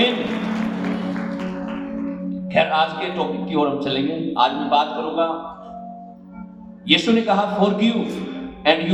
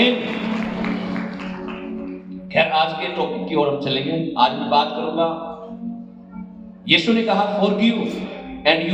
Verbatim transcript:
खैर आज के टॉपिक की ओर हम चलेंगे। आज मैं बात करूंगा, यीशु ने कहा फॉरगिव एंड